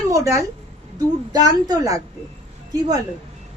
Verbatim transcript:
Model দুর্দান্ত লাগবে, কি বলো?